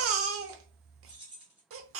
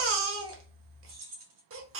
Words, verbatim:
(no speech)